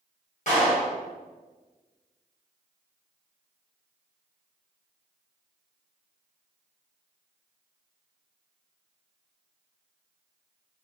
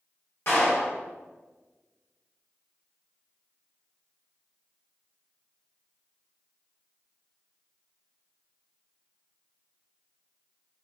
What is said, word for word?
(no speech)